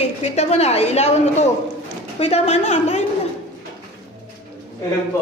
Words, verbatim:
Kuya mo na, ilawan mo to. Kuya, tama na, lahin mo na.